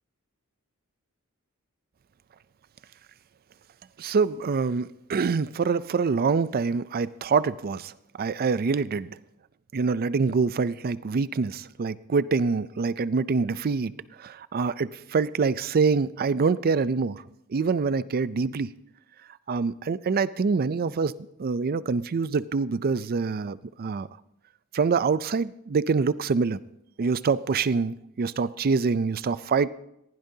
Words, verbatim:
So, um, for a, for a long time, I thought it was. I, I really did. You know, letting go felt like weakness, like quitting, like admitting defeat. Uh, it felt like saying, I don't care anymore, even when I care deeply. Um, and, and I think many of us, uh, you know, confuse the two because uh, uh, from the outside, they can look similar. You stop pushing, you stop chasing, you stop fight,